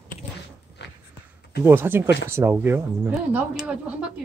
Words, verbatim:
이거 사진까지 같이 나오게요? 아니면? 네, 나오게 해가지고 한 바퀴